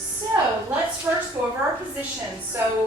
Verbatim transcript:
So let's first go over our positions. So